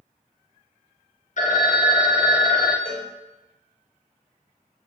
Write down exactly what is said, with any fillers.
(no speech)